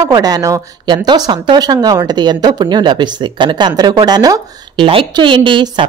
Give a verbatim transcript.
కూడాను ఎంతో సంతోషంగా ఉంటుంది, ఎంతో పుణ్యం లభిస్తుంది. కనుక అందరూ కూడాను లైక్ చేయండి.